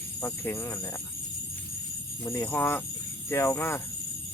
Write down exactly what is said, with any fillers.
ปลาเข็งนั่นแหละมื้อนี้ห่อแจ่วมา